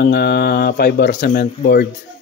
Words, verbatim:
ng uh, fiber cement board.